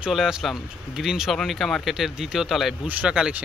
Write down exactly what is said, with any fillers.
চলে আসলাম গ্রিন সরণিকা মার্কেটের দ্বিতীয় তলায় বুশরা কালেকশন।